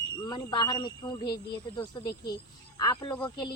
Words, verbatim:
मैंने बाहर में क्यों भेज दिए थे। दोस्तों देखिए, आप लोगों के लिए